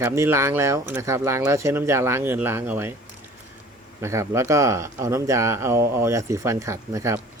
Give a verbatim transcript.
ครับนี่ล้างแล้วนะครับล้างแล้วใช้น้ำยาล้างเงินล้างเอาไว้นะครับแล้วก็เอาน้ำยาเอาเอายาสีฟันขัดนะครับ